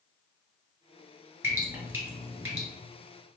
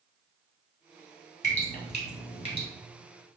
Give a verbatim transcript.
(no speech)